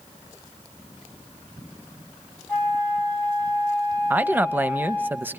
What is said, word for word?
I do not blame you, said the